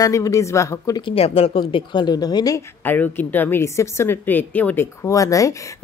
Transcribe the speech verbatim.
আনি বুলি যোৱা সকলোখিনি আপোনালোকক দেখুৱালো নহয়নে আৰু কিন্তু আমি ৰিসেপশ্যনটো এতিয়াও দেখুৱা নাই